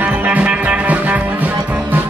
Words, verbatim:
(no speech)